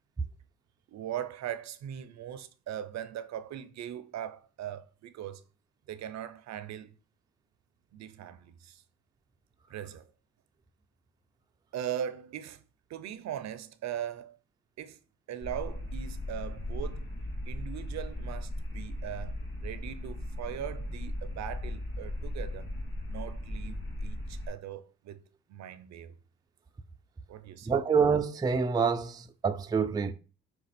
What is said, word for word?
What hurts me most uh, when the couple gave up uh, because they cannot handle the family's pressure. Uh, if to be honest, uh, if a love is uh, both individual must be uh, ready to fire the battle uh, together, not leave each other with mind wave. What do you say? What you were saying was absolutely